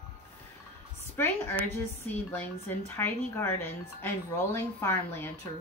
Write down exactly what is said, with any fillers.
Spring urges seedlings in tidy gardens and rolling farmland to